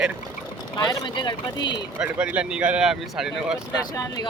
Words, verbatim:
बाहेर म्हणजे गणपती गणपतीला निघाला आम्ही साडेनऊ वाजता